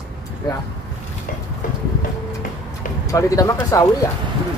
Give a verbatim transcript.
Ya. Kalau tidak makan sawi ya. Hmm.